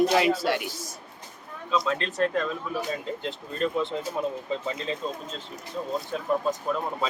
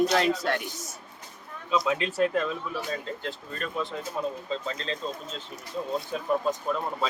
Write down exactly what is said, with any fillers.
Joint saris ఇంకా bundles అయితే available ఉన్నాయండి. జస్ట్ వీడియో కోసం అయితే మనం ఒక బండిల్ అయితే ఓపెన్ చేసి చూపిస్తాం. హోల్సేల్ పర్పస్ కూడా మనం